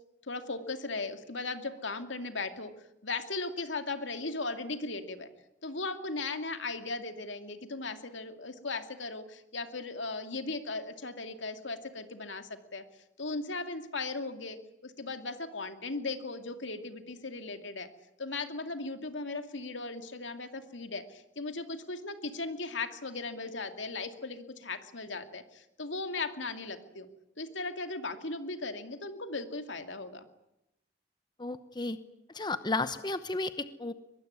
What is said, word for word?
थोड़ा फ़ोकस रहे, उसके बाद आप जब काम करने बैठो, वैसे लोग के साथ आप रहिए जो ऑलरेडी क्रिएटिव है। तो वो आपको नया-नया आइडिया देते रहेंगे कि तुम ऐसे करो, इसको ऐसे करो या फिर अ, ये भी एक अ, अच्छा तरीका है, इसको ऐसे करके बना सकते हैं। तो उनसे आप इंस्पायर होगे, उसके बाद वैसा कंटेंट देखो जो क्रिएटिविटी से रिलेटेड है। तो मैं तो मतलब यूट्यूब पे मेरा फीड और इंस्टाग्राम पे ऐसा फीड है कि मुझे कुछ-कुछ ना किचन के हैक्स वगैरह मिल जाते हैं, लाइफ़ को लेके कुछ हैक्स मिल जाते हैं, तो वो मैं अपनाने लगती हूँ। तो इस तरह के अगर बाकी लोग भी करेंगे तो उनको बिल्कुल फ़ायदा होगा। ओके। अच्छा, लास्ट में आपसे मैं एक ओ